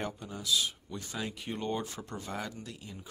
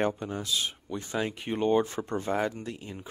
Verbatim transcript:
helping us. We thank you, Lord, for providing the increase.